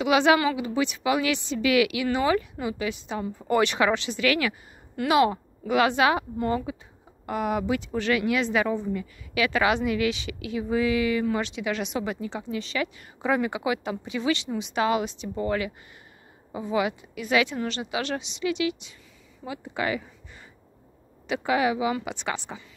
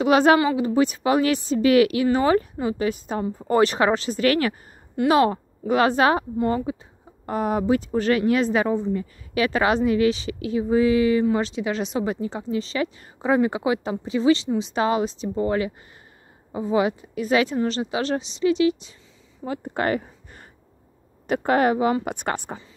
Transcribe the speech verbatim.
что глаза могут быть вполне себе и ноль, ну, то есть там очень хорошее зрение, но глаза могут э, быть уже нездоровыми. И это разные вещи, и вы можете даже особо это никак не ощущать, кроме какой-то там привычной усталости, боли. Вот, и за этим нужно тоже следить. Вот такая, такая вам подсказка.